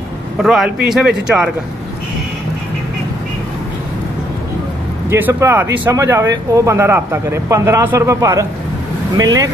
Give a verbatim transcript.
Royal piece ने विच चार क जिस भरा की समझ आवे वो बंदा राबता करे। पंद्रह सौ रुपये पर मिलने